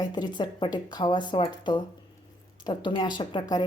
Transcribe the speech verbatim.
काहीतरी चटपटीत खावं असं वाटतं तर तुम्ही अशा प्रकारे